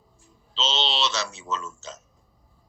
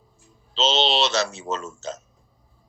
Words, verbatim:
toda mi voluntad.